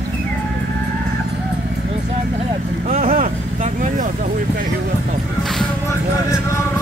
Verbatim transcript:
Aha, tak ma ja, zachuj pechy w laptopie.